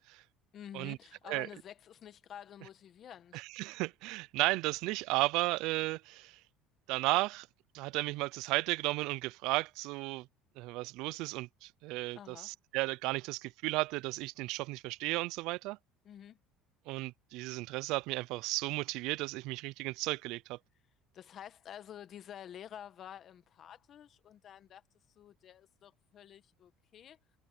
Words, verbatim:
Mhm, Und, aber äh 'ne sechs ist nicht grade motivierend. Nein, das nicht, aber, äh, danach hat er mich mal zur Seite genommen und gefragt so, äh, was los ist und, äh, Aha. dass er da gar nicht das Gefühl hatte, dass ich den Stoff nicht verstehe und so weiter. Mhm. Und dieses Interesse hat mich einfach so motiviert, dass ich mich richtig ins Zeug gelegt habe. Das heißt also, dieser Lehrer war empathisch und dann dachtest du: „Der ist doch völlig okay.“